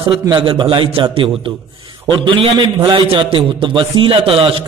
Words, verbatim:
आखिरत में अगर भलाई चाहते हो तो और दुनिया में भी भलाई चाहते हो तो वसीला तलाश